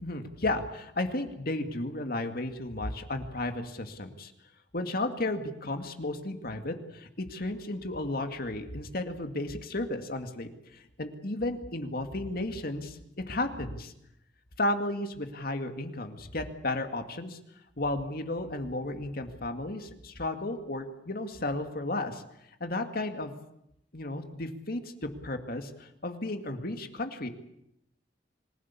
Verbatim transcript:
Mhm. Yeah, I think they do rely way too much on private systems. When childcare becomes mostly private, it turns into a luxury instead of a basic service, honestly. And even in wealthy nations, it happens. Families with higher incomes get better options, while middle and lower income families struggle or, you know, settle for less. And that kind of, you know, defeats the purpose of being a rich country.